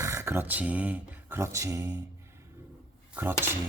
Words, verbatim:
그렇지, 그렇지, 그렇지.